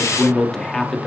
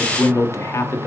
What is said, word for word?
dwindled to half a